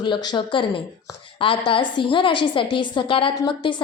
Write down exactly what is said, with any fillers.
दुर्लक्ष करणे. आता सिंह राशीसाठी सकारात्मक ते